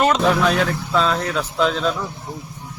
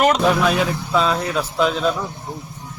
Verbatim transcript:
road ਕਰਨਾ ਯਾਰ, ਇੱਕ ਤਾਂ ਇਹ ਰਸਤਾ ਜਿਹੜਾ ਨਾ